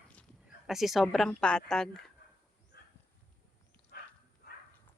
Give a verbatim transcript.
Kasi sobrang patag.